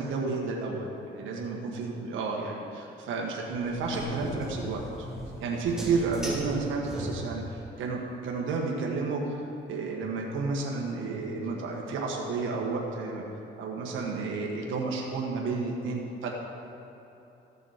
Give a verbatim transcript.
الجو يهدى الأول، يعني لازم يكون في آه يعني فمش ما ينفعش الكلام في نفس الوقت، يعني في كتير قبل كده أنا سمعت قصص يعني كانوا كانوا دايمًا بيتكلموا آآ لمّا يكون مثلًا آآ مت في عصبية أو وقت أو مثلًا آآ الجو مشحون ما بين الاتنين ف